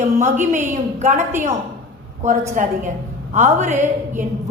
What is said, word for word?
மகிமையும் கனத்தையும் குறைச்சிடாதீங்க. அவரு என்